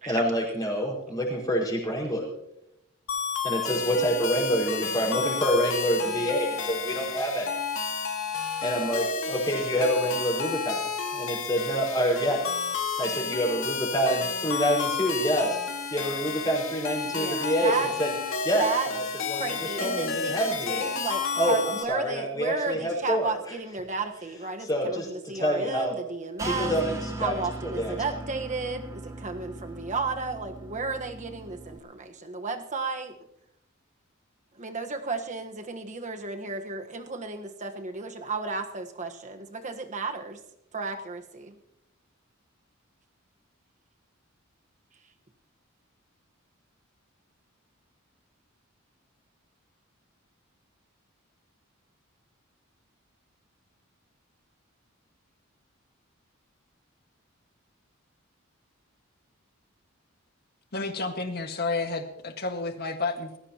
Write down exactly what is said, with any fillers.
And I'm like, no, I'm looking for a Jeep Wrangler. And it says, what type of Wrangler are you looking for? I'm looking for a Wrangler at the V A. It says, we don't have any. And I'm like, okay, do you have a Wrangler Rubicon? And it said, no, or yeah. I said, do you have a Rubicon three ninety-two? Yes. Do you have a Rubicon three ninety-two at the V A? And it said, yes. And I said, well, you just told me you didn't have a V A. Like, oh, I'm where sorry. Are they, we where are these chatbots getting their data feed, right? Is so it coming from the C R M, the D M S? How often is it updated? Is it coming from Viata? Like, where are they getting this information? The website? I mean, those are questions, if any dealers are in here, if you're implementing this stuff in your dealership, I would ask those questions because it matters for accuracy. Let me jump in here. Sorry, I had a trouble with my button.